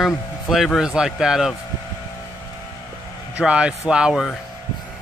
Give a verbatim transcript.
Flavor is like that of dry flour.